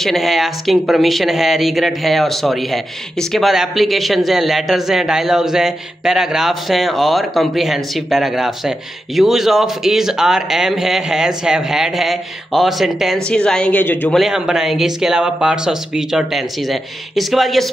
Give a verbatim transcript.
है, asking permission है, regret है और सॉरी है। इसके बाद एप्लीकेशंस हैं, लेटर्स हैं, डायलॉग्स हैं, पैराग्राफ्स हैं और कॉम्प्रिहेंसिव पैराग्राफ्स हैं। Use of is R M है, हैज हैव हैड है और सेंटेंसेस आएंगे जो जुमले हम बनाएंगे। इसके अलावा पार्ट्स ऑफ स्पीच और टेंसेस हैं। इसके बाद ये